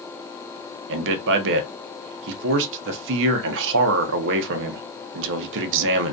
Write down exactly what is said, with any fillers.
And bit by bit, he forced the fear and horror away from him until he could examine